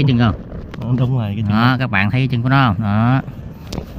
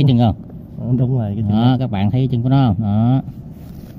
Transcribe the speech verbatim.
chừng không? Đúng rồi, cái đó các bạn thấy chân của nó không? Đó.